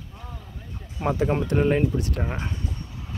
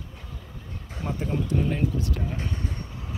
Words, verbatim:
மற்ற கம்பத்தில் லைன் பிடிச்சிட்டாங்க.